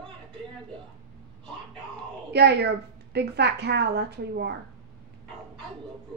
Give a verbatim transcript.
Yeah, you're a big fat cow. That's what you are.